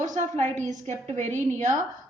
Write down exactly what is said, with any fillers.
source of light is kept very near